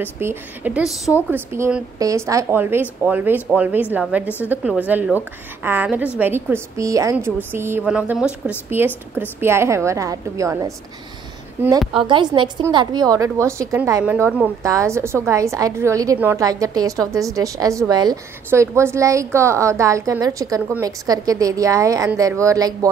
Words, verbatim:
crispy. It is so crispy in taste. I always always always love it. This is the closer look, and it is very crispy and juicy. One of the most crispiest crispy I ever had, to be honest. Next, uh, guys, next thing that we ordered was chicken diamond or Mumtaz. So guys, I really did not like the taste of this dish as well. So it was like uh, uh, dal ke andar chicken ko mix karke de diya hai, and there were like